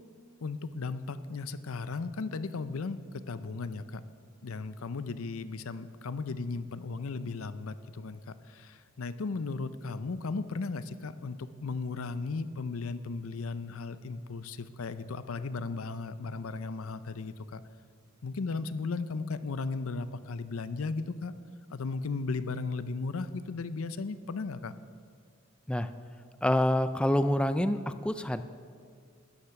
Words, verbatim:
Untuk dampaknya sekarang kan tadi kamu bilang ke tabungan ya, Kak, dan kamu jadi bisa kamu jadi nyimpen uangnya lebih lambat gitu kan, Kak. Nah itu menurut kamu, kamu pernah nggak sih, Kak, untuk mengurangi pembelian-pembelian hal impulsif kayak gitu, apalagi barang-barang barang-barang yang mahal tadi gitu, Kak? Mungkin dalam sebulan kamu kayak ngurangin berapa kali belanja gitu, Kak? Atau mungkin beli barang yang lebih murah gitu dari biasanya, pernah nggak, Kak? Nah, eee, kalau ngurangin aku sad